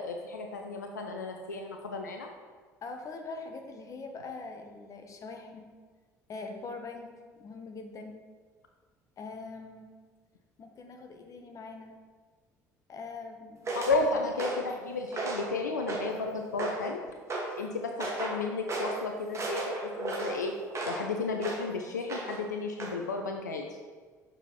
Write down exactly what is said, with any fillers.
في حاجة تانية مثلا انا ناسياها ناخدها معانا؟ اه فاضل بقى الحاجات اللي هي بقى ال- الشواحن، آه الباور بانك مهم جدا. آم، ممكن ناخد ايه تاني معانا؟ آم، خلاص انا كده كده هجيب الشكل بتاعي وانا معايا برضه الباور بانك. انتي بس هتعمل منك وصفة كده زي مثلا ايه، لو حد فينا بيشحن بالشاحن حد تاني يشحن بالباور بانك عادي.